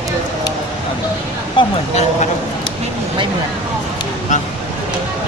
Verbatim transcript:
ก็เหมือนกันครับไม่มีไม่เหมือนครับ